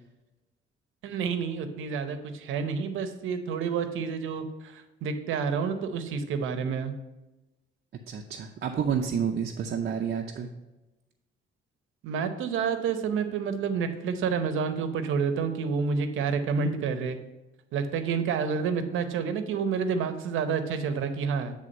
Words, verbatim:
नहीं, नहीं, उतनी ज़्यादा कुछ है नहीं, बस ये थोड़ी बहुत चीज़ें जो देखते आ रहा हूँ ना, तो उस चीज़ के बारे में है। अच्छा अच्छा, आपको कौन सी मूवीज़ पसंद आ रही हैं आजकल? मैं तो ज़्यादातर समय पे मतलब नेटफ्लिक्स और अमेज़न के ऊपर छोड़ देता हूँ कि वो मुझे क्या रिकमेंड कर रहे हैं। लगता है कि इनका एल्गोरिदम इतना अच्छा हो गया ना कि वो मेरे दिमाग से ज़्यादा अच्छा चल रहा है कि हाँ,